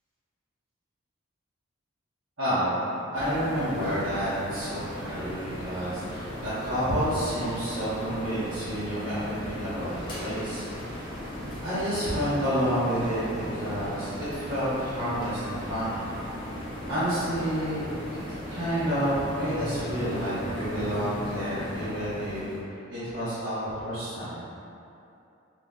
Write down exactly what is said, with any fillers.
Oh, I remember that episode clearly because the couple seemed so convinced we knew everything about the place. I just went along with it because it felt harmless and fun. Honestly, it kind of made us feel like we belonged there even if it was our first time.